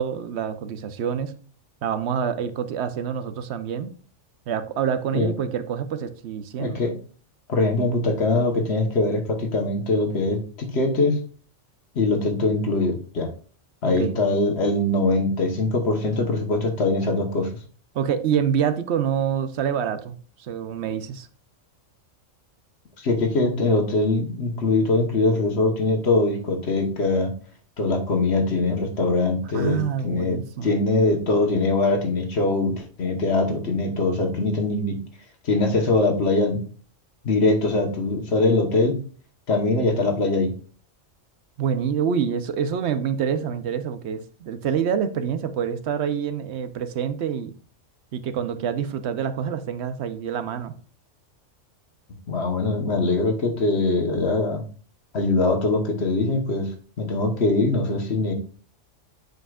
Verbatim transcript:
las cotizaciones, la vamos a ir coti- haciendo nosotros también. Eh, hablar con ella y Sí. cualquier cosa, pues estoy Es diciendo. que, por ejemplo, en Punta Cana lo que tienes que ver es prácticamente lo que es tiquetes y lo hotel todo incluido, ya. Ok, Ahí está el, el noventa y cinco por ciento del presupuesto está en esas dos cosas. ok, y en viático no sale barato, según me dices. Si es que, es que el hotel incluido, todo incluido, el resort tiene todo, discoteca, todas las comidas, tiene restaurantes, Ah, tiene, buenísimo. tiene de todo, tiene bar, tiene show, tiene teatro, tiene todo, o sea, tú ni, ni, ni- tienes acceso a la playa directo, o sea, tú sales del hotel, caminas y ya está la playa ahí. Buenísimo, uy, eso, eso me, me interesa, me interesa, porque es, es la idea de la experiencia, poder estar ahí en, eh, presente y, y que cuando quieras disfrutar de las cosas las tengas ahí de la mano. Ah, bueno, me alegro que te haya ayudado todo lo que te dije, pues me tengo que ir, no sé si me